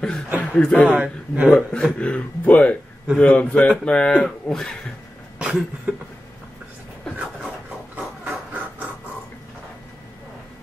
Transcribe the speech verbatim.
Exactly. But, but, you know what I'm saying, man?